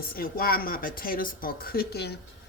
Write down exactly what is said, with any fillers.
And while my potatoes are cooking,